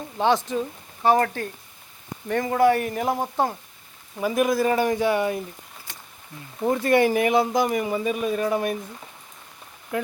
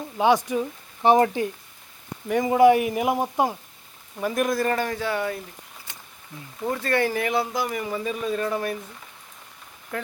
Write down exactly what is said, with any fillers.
Last కాబట్టి మేము కూడా ఈ నెల మొత్తం మందిర్లో తిరగడమే అయింది. పూర్తిగా ఈ నెలంతా మేము మందిర్లో తిరగడం అయింది.